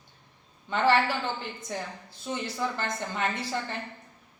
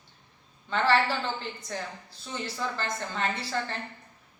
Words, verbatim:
મારો આજનો ટોપિક છે, શું ઈશ્વર પાસે માંગી શકાય?